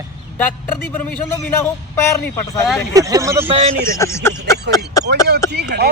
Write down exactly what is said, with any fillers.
Doctor ਦੀ permission ਤੋਂ ਬਿਨਾਂ ਉਹ ਪੈਰ ਨਹੀਂ ਪੱਟ ਸਕਦੇ, ਹਿੰਮਤ ਪੈ ਨਹੀਂ ਰਹੀ। ਦੇਖੋ ਜੀ ਉਹ ਜੀ ਉੱਥੇ ਹੀ ਖੜੇ